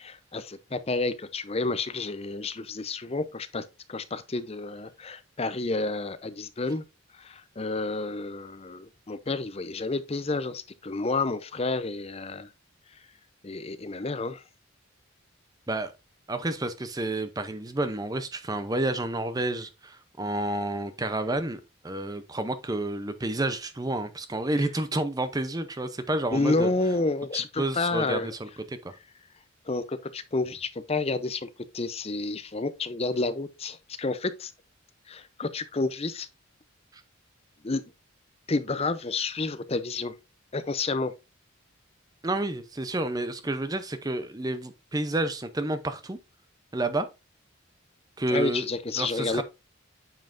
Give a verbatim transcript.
Ah, c'est pas pareil quand tu voyais. Moi, je sais que j'ai je le faisais souvent quand je pas quand je partais de, heu, Paris à à Lisbonne. Heu, mon père, il voyait jamais le paysage, hein. C'était que moi, mon frère et heu et et et ma mère, hein. Bah, après, c'est parce que c'est Paris-Lisbonne, mais en vrai, si tu fais un voyage en Norvège en caravane, euh, crois-moi que le paysage, tu le vois, hein, parce qu'en vrai, il est tout le temps devant tes yeux, tu vois. C'est pas genre en mode, euh, Non, faut que tu tu te peux poses, pas. regarder sur le côté, quoi. Quand, quand, quand tu conduis, tu peux pas regarder sur le côté. C'est, il faut vraiment que tu regardes la route. Parce qu'en fait, quand tu conduis, c'est- tes bras vont suivre ta vision inconsciemment. Non, oui, c'est sûr, mais ce que je veux dire, c'est que les v- paysages sont tellement partout, là-bas, Ah oui, tu veux que, dire que si genre, je ce regarde, sera.